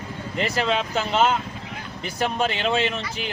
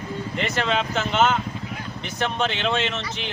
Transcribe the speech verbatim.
దేశవ్యాప్తంగా డిసెంబర్ ఇరవై నుంచి